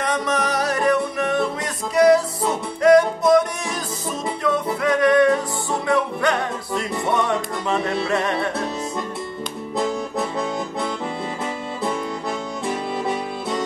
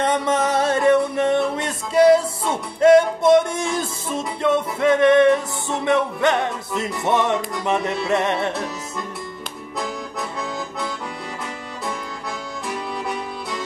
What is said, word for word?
Amar eu não esqueço, é por isso que ofereço meu verso em forma de prece.